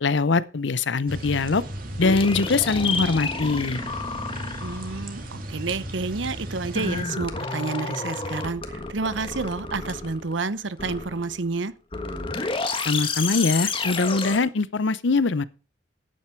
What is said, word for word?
lewat kebiasaan berdialog dan juga saling menghormati. Hmm, oke deh, kayaknya itu aja ya semua pertanyaan dari saya sekarang. Terima kasih loh atas bantuan serta informasinya. Sama-sama ya, mudah-mudahan informasinya bermanfaat.